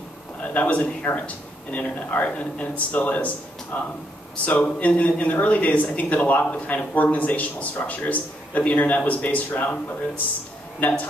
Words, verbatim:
Uh, that was inherent in internet art, and, and it still is. Um, so in, in, in the early days, I think that a lot of the kind of organizational structures that the internet was based around, whether it's net